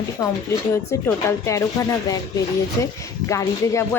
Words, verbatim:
Complete হয়েছে। Total তেরোখানা bag বেরিয়েছে। গাড়িতে যাব